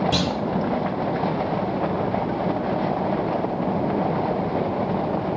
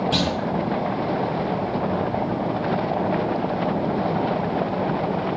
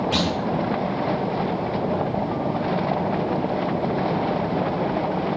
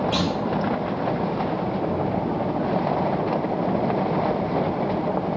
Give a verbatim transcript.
(no speech)